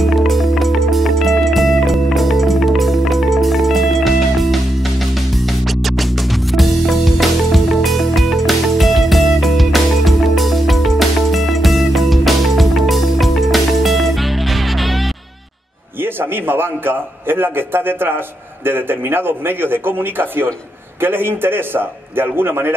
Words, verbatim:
Y esa misma banca es la que está detrás de determinados medios de comunicación que les interesa, de alguna manera,